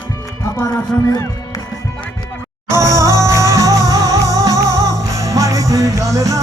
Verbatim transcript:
আপার আসামের